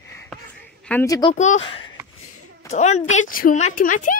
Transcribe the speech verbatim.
हामी चाहिँ गएको चढ्दै छु माथि माथि